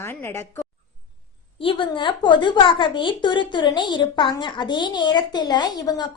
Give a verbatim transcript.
நடக்கும். இவங்க பொதுவாகவே துரு துருன்னு இருப்பாங்க. அதே நேரத்துல இவங்க